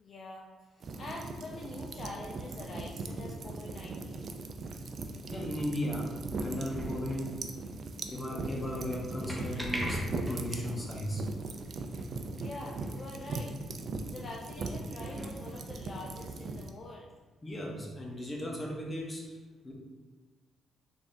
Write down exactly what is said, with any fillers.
Yeah, and but the new challenges arise such as COVID nineteen. Yeah, in India, under COVID, remarkable were considered population size. Yeah, you are right. The vaccination drive was one of the largest in the world. Yes, and digital certificates